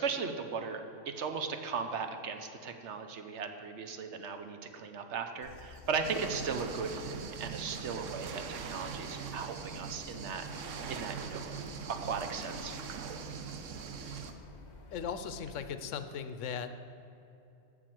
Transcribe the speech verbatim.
especially with the water, it's almost a combat against the technology we had previously that now we need to clean up after. But I think it's still a good and it's still a way that technology is helping us in that, in that you know, aquatic sense. It also seems like it's something that